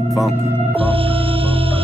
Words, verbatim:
Funky. Funky.